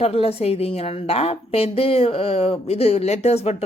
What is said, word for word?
லெட்டரில் செய்தீங்கன்னா இப்போ வந்து இது லெட்டர்ஸ் வெட்டுற